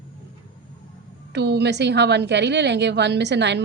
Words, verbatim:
to में से यहाँ वन कैरी ले लेंगे, वन में से नाइन